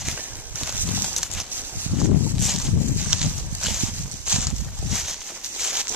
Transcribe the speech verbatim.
(no speech)